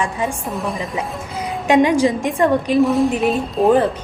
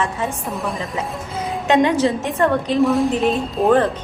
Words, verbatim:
आधारस्तंभ हरपलाय. त्यांना जनतेचा वकील म्हणून दिलेली ओळख